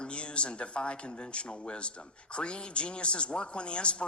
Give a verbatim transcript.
muse and defy conventional wisdom. Creative geniuses work when the inspiration